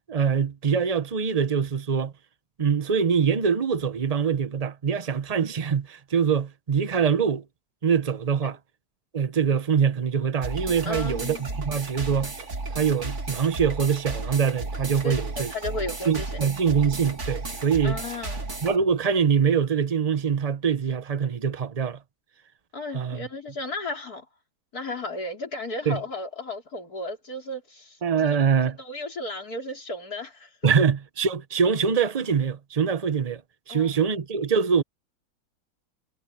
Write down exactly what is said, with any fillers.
呃，比较要注意的就是说，嗯，所以你沿着路走一般问题不大。你要想探险，就是说离开了路那走的话，呃，这个风险可能就会大，因为它有的它比如说它有狼穴或者小狼在那里，它就会有这它就会有攻击性。呃进攻性，对，所以啊。它如果看见你没有这个进攻性，它对峙一下，它可能就跑掉了。哎，啊、原来是这样，那还好，那还好一点，就感觉好对，好好恐怖啊，就是这种这呃，动物又是狼又是熊的。熊熊熊在附近没有，熊在附近没有，熊熊就就是